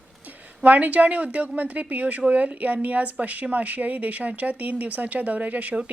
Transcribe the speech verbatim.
वाणिज्य आणि उद्योग मंत्री पियुष गोयल यांनी आज पश्चिम आशियाई देशांच्या तीन दिवसांच्या दौऱ्याच्या शेवटी